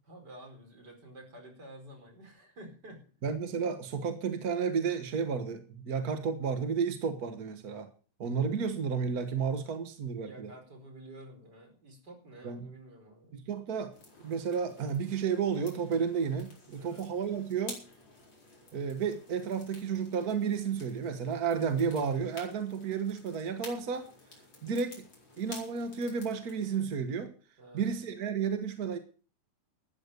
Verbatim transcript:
Tabii abi biz üretimde kalite her zaman. Ben mesela sokakta bir tane bir de şey vardı. Yakar top vardı. Bir de istop vardı mesela. Onları biliyorsundur ama illaki maruz kalmışsındır belki de. Yakar topu biliyorum ya. İstop ne? Onu Yani bilmiyorum abi. istopta mesela bir kişi ebe oluyor. Top elinde yine. E, Topu havaya atıyor. E, ve etraftaki çocuklardan birisini söylüyor. Mesela Erdem diye bağırıyor. Erdem topu yere düşmeden yakalarsa direkt yine havaya atıyor ve başka bir isim söylüyor. Ha. Birisi eğer yere düşmeden